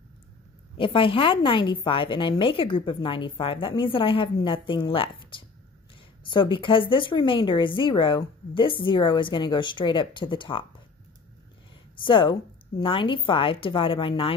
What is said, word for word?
If I had ninety-five and I make a group of ninety-five, that means that I have nothing left. So because this remainder is zero, this zero is going to go straight up to the top. So ninety-five divided by nine